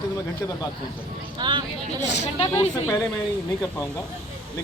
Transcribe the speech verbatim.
तो मैं घंटे पर बात फोन करूँगा, उससे पहले मैं नहीं कर पाऊँगा।